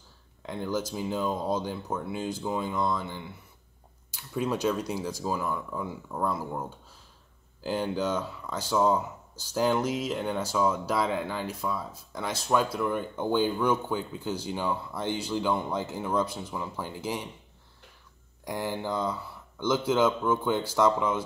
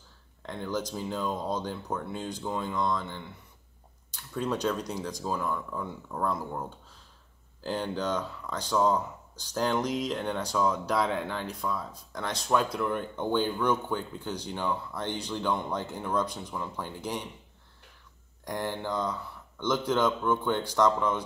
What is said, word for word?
and it lets me know all the important news going on and pretty much everything that's going on, on around the world. And uh, I saw Stan Lee, and then I saw Died at ninety-five, and I swiped it away real quick because, you know, I usually don't like interruptions when I'm playing the game. And uh, I looked it up real quick, stopped what I was